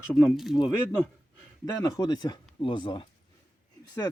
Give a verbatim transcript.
щоб нам було видно, де знаходиться лоза. І все.